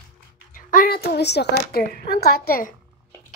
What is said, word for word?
Ano itong is the cutter? Ang cutter.